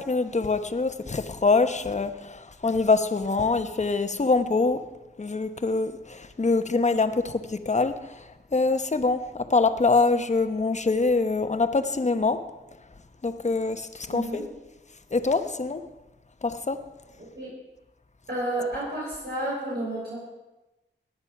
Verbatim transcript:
minutes de voiture, c'est très proche, euh, on y va souvent, il fait souvent beau, vu que le climat il est un peu tropical. Euh, c'est bon, à part la plage, manger, euh, on n'a pas de cinéma, donc euh, c'est tout ce qu'on fait. Et toi, sinon, à part ça? Oui. Euh, à part ça, pendant mon temps